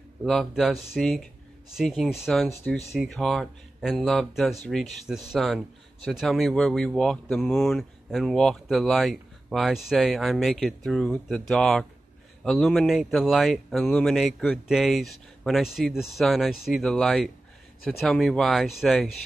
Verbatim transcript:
Love does seek, seeking sons do seek hard, and love does reach the sun. So tell me where we walk the moon and walk the light, while I say I make it through the dark. Illuminate the light, illuminate good days. When I see the sun, I see the light. So tell me why I say